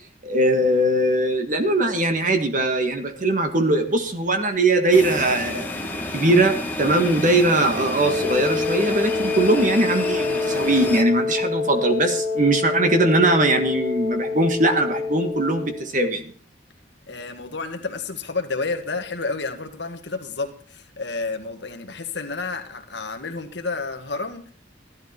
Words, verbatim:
آآ لأن أنا يعني عادي ب يعني باتكلّم مع كُلّه. بُص، هو أنا ليّا دايرة كبيرة تمام، ودايرة آه، آه صغيّرة شوية، ولكن كُلّهم يعني عندي متساويين، يعني ما عنديش حد مُفضّل، بس مش معنى كده إن أنا يعني ما باحبهمش، لأ، أنا باحبهم كُلّهم بالتساوي. آآ موضوع إن أنت مقسّم صحابك دواير ده حلو أوي، أنا برضه باعمل كده بالضبط. آآ موضوع يعني باحس إن أنا ع أعملهم كده هرم